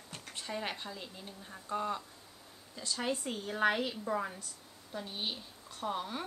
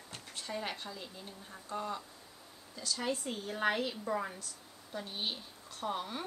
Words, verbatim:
ใช้หลายพาเลตนิดนึงนะคะก็จะใช้สีไลท์บรอนซ์ตัวนี้ของ